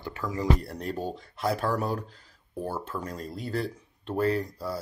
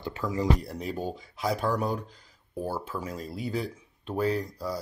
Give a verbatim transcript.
to permanently enable high power mode or permanently leave it the way uh,